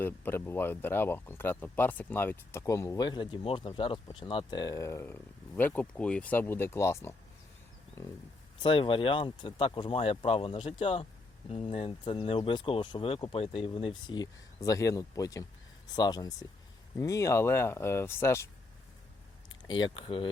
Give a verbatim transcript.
перебувають дерева, конкретно персик навіть в такому вигляді, можна вже розпочинати викупку і все буде класно. Цей варіант також має право на життя. Це не обов'язково, що ви викопаєте і вони всі загинуть потім, саджанці. Ні, але все ж, як